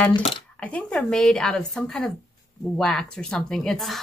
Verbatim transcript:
And I think they're made out of some kind of wax or something. It's